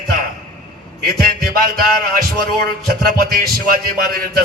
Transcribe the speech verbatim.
येथे दिबालदार अश्वरूढ छत्रपती शिवाजी महाराज